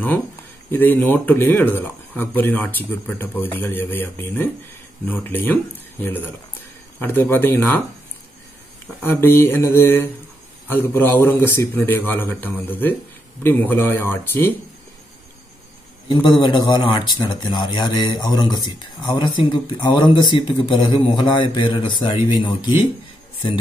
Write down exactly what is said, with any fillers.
இதை நோட்டுலயும் எழுதலாம். அக்பரின் ஆட்சிக்கு உட்பட்ட பகுதிகள் எவை அப்படின்னு நோட்லயும் எழுதலாம். அடுத்து பாத்தீங்கன்னா அப்படி என்னது, அதுக்கப்புறம் அவுரங்கசீப்பினுடைய காலகட்டம் வந்தது. இப்படி முகலாய ஆட்சி எண்பது வருட காலம் ஆட்சி நடத்தினார். யாரு? அவுரங்கசீப். அவுரங்கசீப்புக்கு பிறகு முகலாய பேரரசு அழிவை நோக்கி சென்று